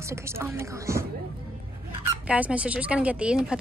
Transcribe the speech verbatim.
Stickers. Oh my gosh. Guys, my sister's gonna get these and put